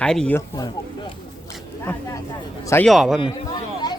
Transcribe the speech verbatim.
ขายดีอยู่สายย่อเพิ่น